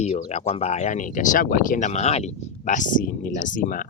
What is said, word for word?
hiyo ya kwamba yani Gachagua akienda mahali basi ni lazima